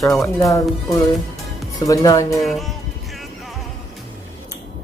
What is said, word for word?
Inilah rupa sebenarnya